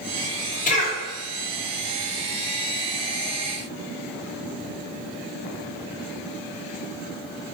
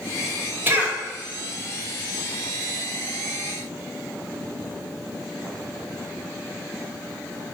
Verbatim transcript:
(no speech)